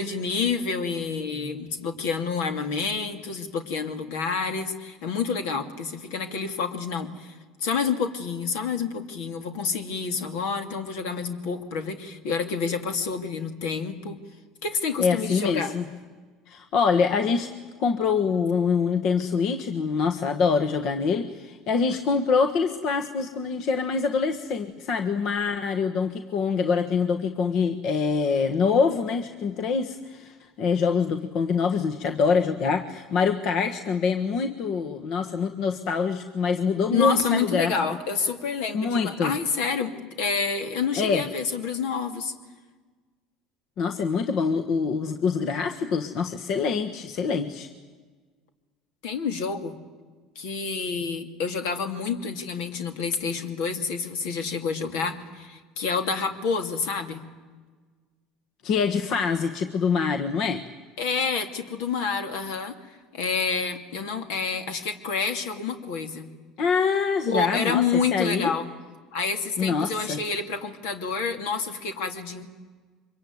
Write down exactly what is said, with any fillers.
de nível e desbloqueando armamentos, desbloqueando lugares. É muito legal, porque você fica naquele foco de não, só mais um pouquinho, só mais um pouquinho, eu vou conseguir isso agora, então eu vou jogar mais um pouco pra ver. E a hora que eu ver já passou, menino, tempo. O que é que você tem costume é assim de jogar? Mesmo. Olha, a gente comprou o, o Nintendo Switch, nossa, eu adoro jogar nele. E a gente comprou aqueles clássicos quando a gente era mais adolescente, sabe? O Mario, o Donkey Kong, agora tem o Donkey Kong é, novo, né? Acho que tem três é, jogos do Donkey Kong novos, a gente adora jogar. Mario Kart também é muito, nossa, muito nostálgico, mas mudou muito. Nossa, muito lugar. Legal, eu super lembro. Muito. De... Ai, sério, é, eu não cheguei é. a ver sobre os novos. Nossa, é muito bom. O, os, os gráficos, nossa, excelente, excelente. Tem um jogo que eu jogava muito antigamente no PlayStation dois, não sei se você já chegou a jogar, que é o da raposa, sabe? Que é de fase, tipo do Mario, não é? É, tipo do Mario, aham. Uhum. É, eu não, é, acho que é Crash alguma coisa. Ah, já, era nossa, muito legal. Aí esses tempos nossa. eu achei ele pra computador, nossa, eu fiquei quase o dia